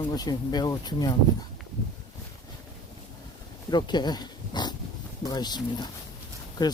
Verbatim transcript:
것이 매우 중요합니다. 이렇게 뭐가 있습니다.